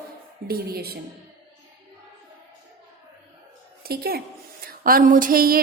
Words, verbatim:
Deviation, ठीक है। और मुझे ये